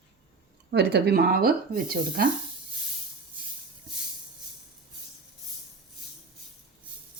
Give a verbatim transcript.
ഒരു തവി മാവ് വെച്ച് കൊടുക്കാം.